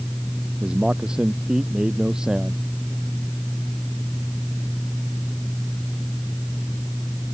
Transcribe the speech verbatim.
His moccasined feet made no sound.